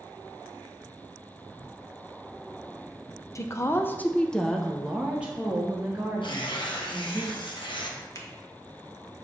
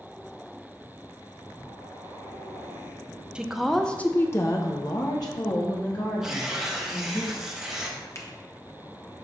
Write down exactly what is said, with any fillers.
She caused to be dug a large hole in the garden, and hid it.